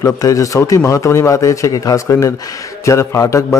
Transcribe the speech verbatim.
ઉપલબ્ધ થયો છે। સૌથી મહત્વની વાત એ છે કે ખાસ કરીને જ્યારે ફાટક બંધ